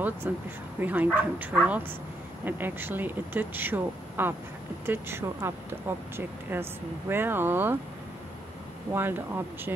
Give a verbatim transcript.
and behind chemtrails, and actually it did show up. It did show up the object as well, while the object